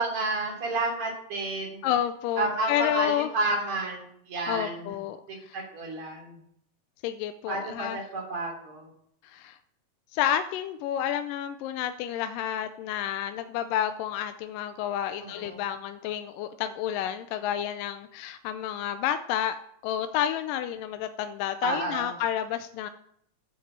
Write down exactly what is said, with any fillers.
Mga salamat din. Opo, Baka mga pero limangan, 'yan, Opo. zigzag ulan. Sige po, Paano ba ha. nagbabago? Sa atin po, alam naman po nating lahat na nagbabago ang ating mga gawain o Oo. libangan tuwing u tag-ulan kagaya ng ang mga bata o tayo na rin na matatanda, tayo Oo. nakakalabas na.